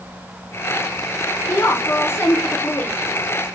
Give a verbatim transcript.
He also sent to the police.